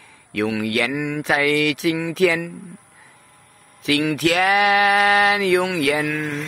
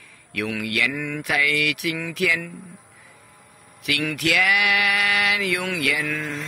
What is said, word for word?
永远在今天，今天永远。